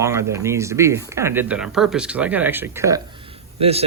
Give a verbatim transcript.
longer than it needs to be. Kind of did that on purpose because I got to actually cut this